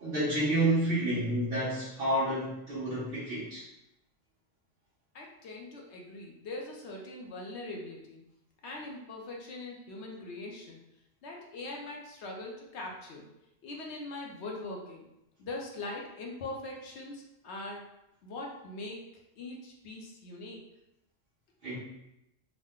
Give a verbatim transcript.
The genuine feeling that's harder to replicate. I tend to agree. There's a certain vulnerability and imperfection in human creation that A I might struggle to capture. Even in my woodworking, the slight imperfections are what make each piece unique.